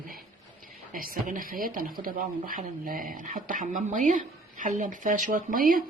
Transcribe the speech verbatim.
السبانخ اهيت هناخدها بقى ونروح على انا حاطه حمام ميه، حله فيها شويه ميه